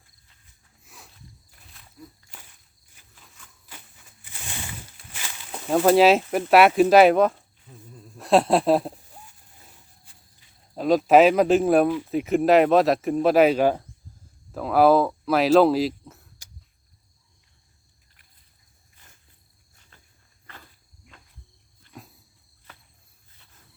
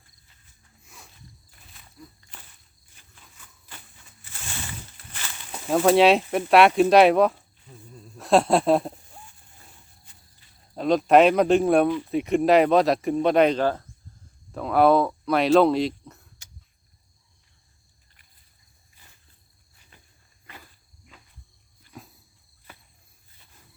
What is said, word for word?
น้ำพ่อใหญ่เป็นตาขึ้นได้ปะ รถไถมาดึงแล้วสิขึ้นได้บ่ถ้าขึ้นบ่ได้ก็ต้องเอาไม้ลงอีก